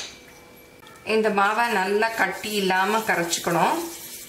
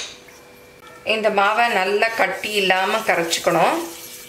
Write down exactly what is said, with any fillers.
இந்த மாவை நல்லா கட்டி இல்லாமல் கரைச்சிக்கணும்.